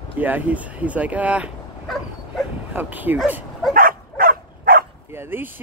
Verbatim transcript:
Yeah, he's he's like, ah, how cute. Yeah, these sheep